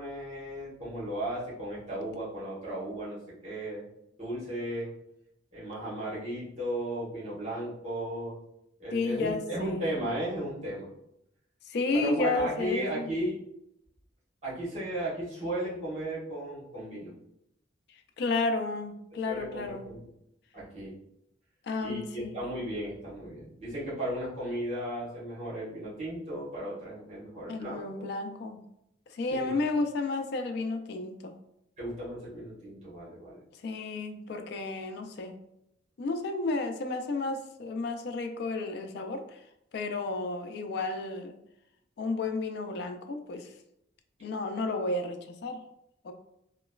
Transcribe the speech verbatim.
eh, cómo lo hace con esta uva, con la otra uva, no sé qué, dulce, eh, más amarguito, vino blanco. Es, Sí, es ya un, es un sé. tema, ¿eh? Es un tema. Pero Sí, bueno, ya aquí, sé. aquí, aquí, se, aquí suelen comer con, con vino. Claro, Se claro, suele comer claro. con- aquí. Am, Y, y está sí. muy bien, está muy bien. Dicen que para unas comidas es mejor el vino tinto, para otras es mejor el El blanco. blanco. Sí, a mí me Sí, gusta más el vino tinto. te gusta más el vino tinto, vale, vale. Sí, porque no sé. No sé, me- se me hace más, más rico el, el sabor, pero igual un buen vino blanco, pues no, no lo voy a rechazar. O-